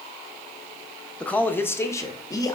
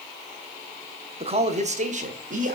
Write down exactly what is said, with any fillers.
The call of his station, E